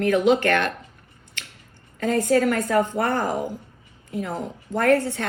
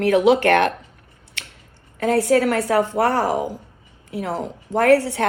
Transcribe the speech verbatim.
me to look at. And I say to myself, wow, you know, why is this happening?